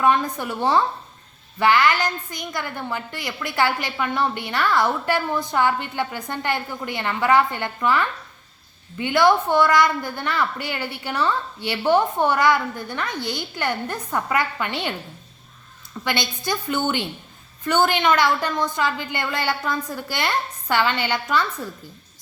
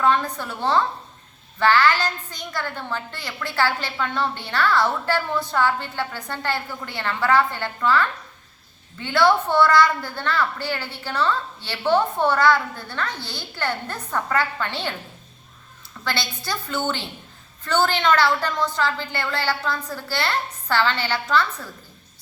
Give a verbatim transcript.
எலக்ட்ரான்னு சொல்லுவோம். வேலன்சிங்கிறது மட்டும் எப்படி கால்குலேட் பண்ணோம் அப்படின்னா outer most ஆர்பிட்டில் present ஆகிருக்கக்கூடிய number of electron below ஃபோராக இருந்ததுன்னா அப்படியே எழுதிக்கணும், எபோவ் ஃபோராக இருந்ததுன்னா எயிட்லேருந்து சப்ராக்ட் பண்ணி எழுதணும். இப்போ நெக்ஸ்ட்டு ஃப்ளூரின். ஃப்ளூரினோட அவுட்டர் மோஸ்ட் ஆர்பிட்டில் எவ்வளோ எலக்ட்ரான்ஸ் இருக்குது? செவன் எலக்ட்ரான்ஸ் இருக்குது.